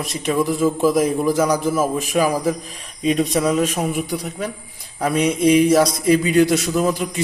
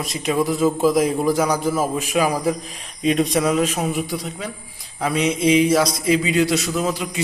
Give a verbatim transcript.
শিক্ষাগত যোগ্যতা এগুলো জানার জন্য অবশ্যই আমাদের ইউটিউব চ্যানেলে সংযুক্ত থাকবেন। আমি এই এই ভিডিওতে শুধুমাত্র